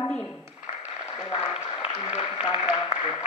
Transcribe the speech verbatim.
Dini dengan tunjuk kita